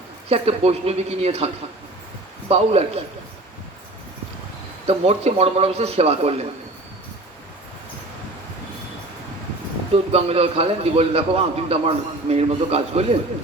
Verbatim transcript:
সে একটা বৈষ্ণবীকে নিয়ে থাকে, বাউল আর কি। তো মরছে, মরমরা বসে সেবা করলেন, দুধ গঙ্গা জল খালেন, দিয়ে বললেন দেখো মা তুমি তো আমার মেয়ের মতো কাজ করলে,